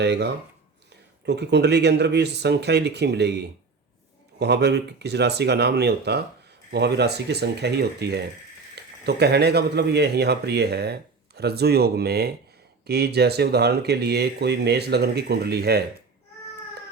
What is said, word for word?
जाएगा, क्योंकि कुंडली के अंदर भी संख्या ही लिखी मिलेगी, वहाँ पर भी किसी राशि का नाम नहीं होता, वहाँ भी राशि की संख्या ही होती है। तो कहने का मतलब ये यहाँ पर ये है रज्जु योग में कि जैसे उदाहरण के लिए कोई मेष लग्न की कुंडली है